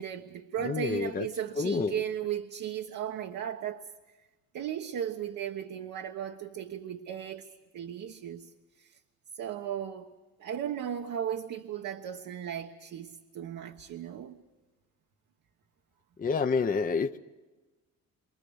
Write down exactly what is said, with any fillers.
The, the protein, a Really? piece That's of cool. chicken with cheese. Oh my God, that's delicious with everything. What about to take it with eggs? Delicious. So I don't know how is people that doesn't like cheese too much, you know? Yeah, I mean, it,